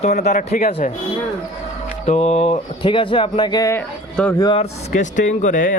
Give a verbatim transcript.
মানে তারা ঠিক আছে তো ঠিক আছে আপনাকে তো ভিউয়ার্স কেস ট্রেনিং করে